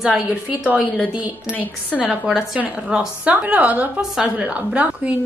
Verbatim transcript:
Io il Fit Oil di N Y X nella colorazione rossa e lo vado a passare sulle labbra, quindi